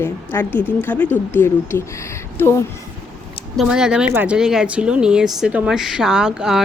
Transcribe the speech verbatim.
আর দিদিন খাবে দুধ দিয়ে রুটি। তো তোমার দাদাভাই বাজারে গেছিলো, নিয়ে এসছে তোমার শাক আর